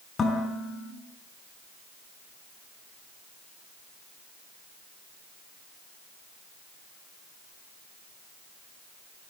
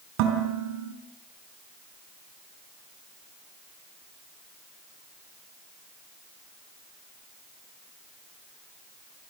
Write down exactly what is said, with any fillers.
(no speech)